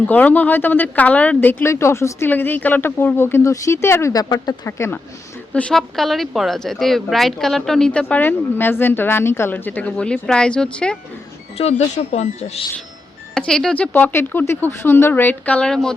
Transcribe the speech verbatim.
গরমে হয়তো আমাদের কালার দেখলেও একটু অস্বস্তি লাগে যে এই কালারটা পরবো, কিন্তু শীতে আর ওই ব্যাপারটা থাকে না, তো সব কালারই পরা যায়। তো ব্রাইট কালারটাও নিতে পারেন, ম্যাজেন্টা রানি কালার যেটাকে বলি। প্রাইস হচ্ছে চোদ্দোশো পঞ্চাশ। আচ্ছা, এটা হচ্ছে পকেট কুর্তি, খুব সুন্দর রেড কালারের মধ্যে।